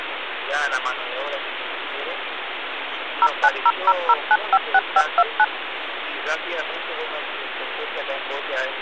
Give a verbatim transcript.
ya la mano de obra que se refiere, nos pareció muy interesante y rápidamente, bueno, empecé a sacar en bote a